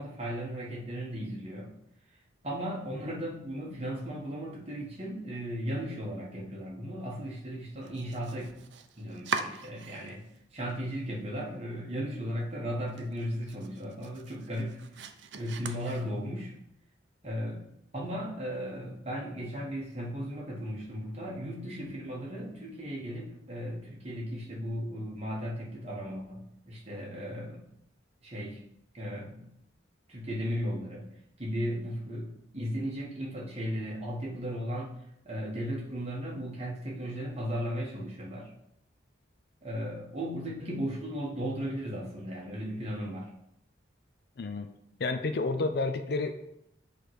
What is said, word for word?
faydalı hareketleri de izliyor. Ama onlar da bunu finansman bulamadıkları için e, yan iş olarak yapıyorlar bunu. Asıl işleri işte inşaata işte yani şantiyecilik yapıyorlar. E, yan iş olarak da radar teknolojisi çalışıyorlar. Ama çok garip e, firmalar doğmuş. E, ama e, ben geçen bir sempozyuma katılmıştım burada. Yurt dışı firmaları Türkiye'ye gelip e, Türkiye'deki işte bu e, maden teklif arama, işte e, şey e, Türkiye Demiryolları gibi izlenecek infra şeyleri, altyapıları olan e, devlet kurumlarına bu kendi teknolojilerini pazarlamaya çalışıyorlar. E, o buradaki boşluğu doldurabiliriz aslında, yani öyle bir planım var. Hmm. Yani peki orada verdikleri